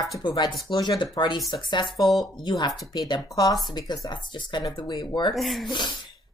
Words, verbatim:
to provide disclosure. The party is successful, you have to pay them costs, because that's just kind of the way it works.